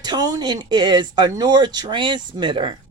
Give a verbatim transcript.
Melatonin is a neurotransmitter